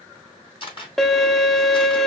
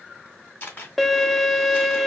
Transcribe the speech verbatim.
(no speech)